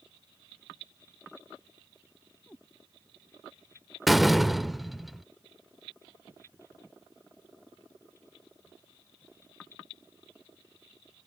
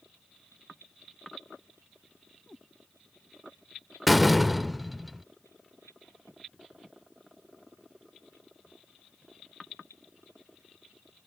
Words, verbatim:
(no speech)